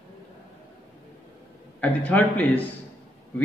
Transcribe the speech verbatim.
At the third place,